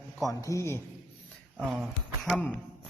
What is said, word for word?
ก่อนที่ถ้